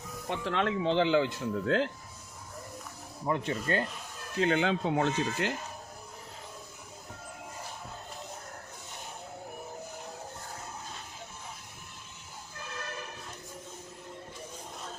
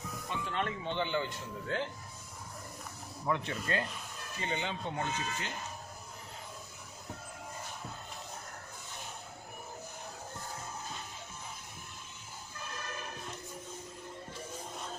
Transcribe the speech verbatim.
பத்து நாளைக்கு முதல்ல வச்சுருந்தது முளைச்சிருக்கு. கீழெல்லாம் இப்போ முளைச்சிருக்கு.